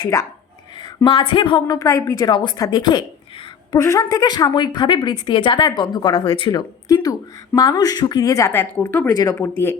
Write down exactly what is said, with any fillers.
শিরা মাঝে ভগ্নপ্রায় ব্রিজের অবস্থা দেখে প্রশাসন থেকে সাময়িকভাবে ব্রিজ দিয়ে যাতায়াত বন্ধ করা হয়েছিল, কিন্তু মানুষ ঝুঁকি নিয়ে যাতায়াত করত ব্রিজের ওপর দিয়ে।